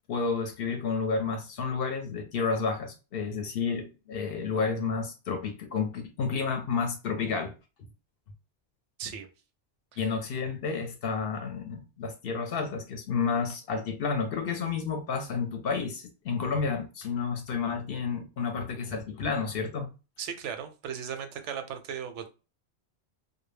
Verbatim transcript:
puedo describir como un lugar más son lugares de tierras bajas, es decir, eh, lugares más tropic con cli un clima más tropical. Sí. Y en Occidente están las tierras altas, que es más altiplano. Creo que eso mismo pasa en tu país. En Colombia, si no estoy mal, tienen una parte que es altiplano, ¿cierto? Sí, claro, precisamente acá la parte de Bogotá.